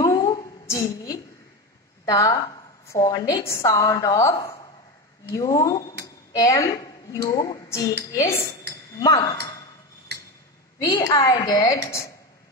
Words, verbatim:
U G, the phonic sound of U M U G is mug. We added